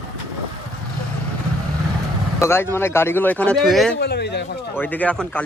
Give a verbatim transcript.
তো গাইজ মানে গাড়িগুলো এখানে থুয়ে ওইদিকে এখন